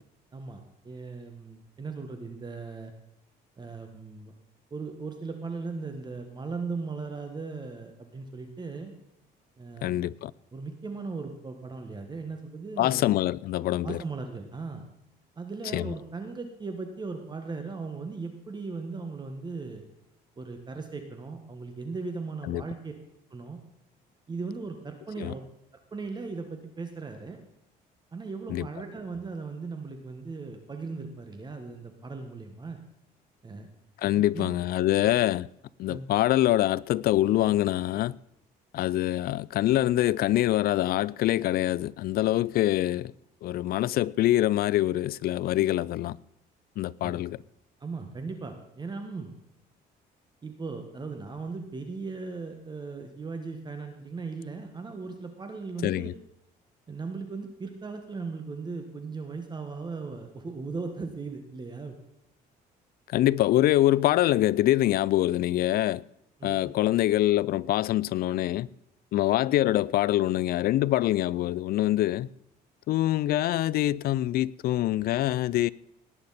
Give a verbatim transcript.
ஆமா. எம் என்ன சொல்றது? இந்த அம் ஒரு ஒரு சில பாடல்கள் இந்த இந்த மலர்ந்தும் மலராத அப்படின்னு சொல்லிட்டு, அ கண்டிப்பா. ஒரு முக்கியமான ஒரு ப படம் இல்லையா அது? என்ன சொல்றது? பாசமலர் அந்த படம் பேரு. பாசமலர்கள். ஆ. அதுல நிச்சயமா. ஒரு தங்கச்சிய பத்தி அவரு பாடுறாரு. அவங்க வந்து எப்படி வந்து அவங்கள வந்து ஒரு கரை சேர்க்கணும்? அவங்களுக்கு எந்த விதமான கண்டிப்பா. வாழ்க்கைய குடுக்கணும்? இது வந்து ஒரு கற்பனை நிச்சயமா. அவர் கற்பனையில இத பத்தி பேசுறாரு. ஆனா எவ்வளோ கண்டிப்பா. அழகா வந்து அத வந்து நம்மளுக்கு வந்து பகிர்ந்திருப்பாரு இல்லையா? அது அந்த பாடல் மூலியமா. அ இது கண்டிப்பாங்க. அத அந்த ம். பாடலோட அர்த்தத்த உள்வாங்குனா, அது கண்ல இருந்து கண்ணீர் வராத ஆட்களே கிடையாது. அந்த அளவுக்கு ஒரு மனச பிழியிற மாரி ஒரு சில வரிகள் அதெல்லாம். அந்த ஆமா. பாடல்கள். ஆமா. கண்டிப்பா. ஏன்னா இப்போ அதாவது நான் வந்து பெரிய அ சிவாஜி ஃபேனான்னு கேட்டீங்கன்னா இல்ல. ஆனா ஒரு சில பாடல்கள் வந்து சரிங்க. நம்மளுக்கு வந்து பிற்காலத்துல நம்மளுக்கு வந்து கொஞ்சம் வயசு ஆவ ஆவ உ உதவத்தான் செய்யுது இல்லையா? கண்டிப்பா. ஒரு ஒரு பாடல் எனக்கு திடீர்னு ஞாபகம் வருது. நீங்க அ ம். குழந்தைகள், அப்புறம் பாசம் சொன்னோனே, நம்ம வாத்தியாரோட பாடல் ஒண்ணுங்க ரெண்டு பாடல் ஞாபகம் வருது. ஒண்ணு வந்து, தூங்காதே தம்பி தூங்காதே